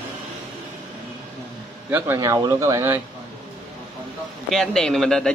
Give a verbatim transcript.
Rất là ngầu luôn các bạn ơi. Cái ánh đèn này mình đã, đã